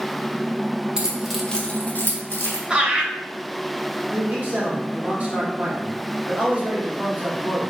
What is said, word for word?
When he eats them, you want to start fighting. But always make the thumbs up forward.